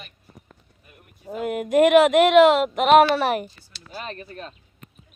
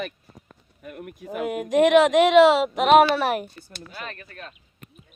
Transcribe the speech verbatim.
ওই দেহরো দেহরো তোরাও না নাই হ্যাঁ গেছে গা